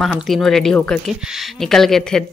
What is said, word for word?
हम तीनों रेडी होकर के निकल गए थे